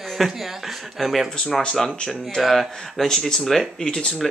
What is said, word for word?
Yeah, and we went for some nice lunch, and, yeah. uh, and then she did some lip. You did some lip.